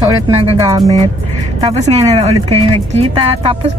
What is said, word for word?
ulit magagamit. Tapos ngayon na lang ulit kayo nagkita. Tapos